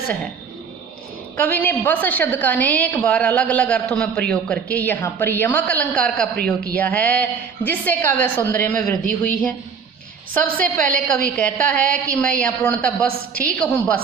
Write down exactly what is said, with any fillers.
है। कवि ने बस शब्द का अनेक बार अलग अलग अर्थों में प्रयोग करके यहाँ पर यमक अलंकार का प्रयोग किया है, जिससे काव्य सौंदर्य में वृद्धि हुई है। सबसे पहले कवि कहता है कि मैं यहाँ पूर्णतः बस ठीक हूँ, बस